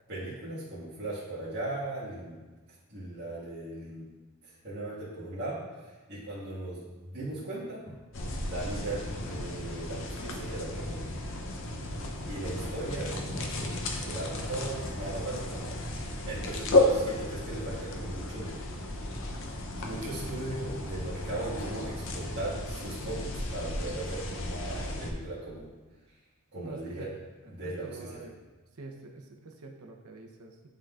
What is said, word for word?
películas como Flash para allá, el- la de Eternamente por un lado, y cuando nos dimos cuenta, la Liga de la Justicia y el Orden. Y la historia es la más. Entonces, siento que le falta mucho, mucho estudio de mercado, cómo explotar sus cosas para poder hacer una película como, como No, la es Liga que de la es, Justicia. sí, es, es, es cierto lo que dices.